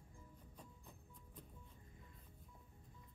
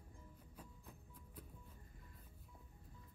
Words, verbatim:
(no speech)